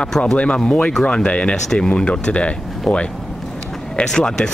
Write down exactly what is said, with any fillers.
problema muy grande en este mundo today, hoy. Es la